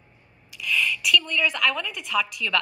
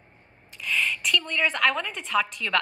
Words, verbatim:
Team leaders, I wanted to talk to you about